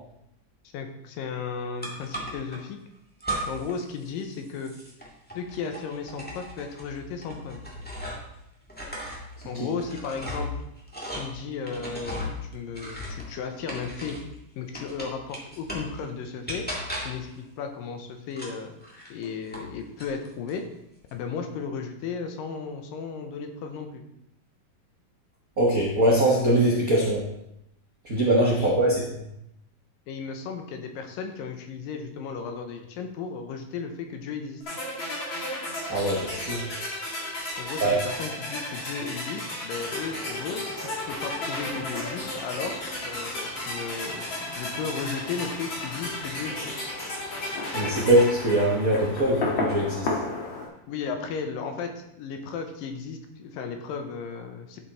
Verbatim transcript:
C'est un principe philosophique. En gros, ce qu'il dit, c'est que ce qui est affirmé sans preuve peut être rejeté sans preuve. En gros, si par exemple, on dit, euh, tu, me, tu, tu affirmes un fait, mais que tu ne rapportes aucune preuve de ce fait, tu n'expliques pas comment ce fait euh, est, est, peut être prouvé, eh ben moi je peux le rejeter sans, sans donner de preuve non plus. Ok, ouais, sans donner d'explication. Tu dis, bah non, j'y crois pas, c'est. Et il me semble qu'il y a des personnes qui ont utilisé justement le rapport de Hitchens pour rejeter le fait que Dieu existe. Ah ouais, c'est cool. En gros, c'est les personnes qui disent que Dieu existe, ben, eux, pour eux, si je ne peux pas prouver que Dieu existe, alors euh, je peux rejeter le fait qu'ils disent que Dieu existe. Mais c'est pas parce qu'il y a un milliard de preuves que Dieu existe. Oui, après, en fait, les preuves qui existent, enfin les preuves, euh, c'est